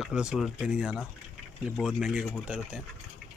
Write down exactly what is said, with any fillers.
Colour सूरत पे नहीं जाना, ये बहुत महंगे कबूतर होते हैं।